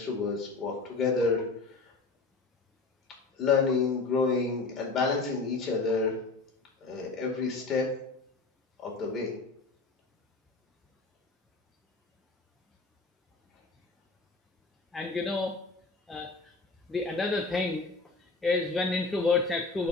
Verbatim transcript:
extroverts work together, learning, growing, and balancing each other uh, every step of the way. And you know, uh, the another thing is when introverts extroverts